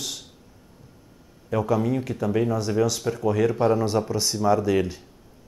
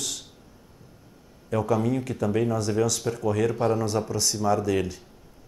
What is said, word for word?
é o caminho que também nós devemos percorrer para nos aproximar dele.